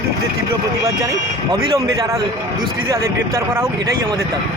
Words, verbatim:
বিরুদ্ধে তীব্র প্রতিবাদ জানাই। অবিলম্বে যারা দুষ্কৃতী তাদের গ্রেপ্তার করা হোক, এটাই আমাদের দাবি।